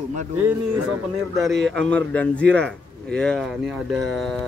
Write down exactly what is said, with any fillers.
Ini souvenir dari Amr dan Zira. Ya, ini ada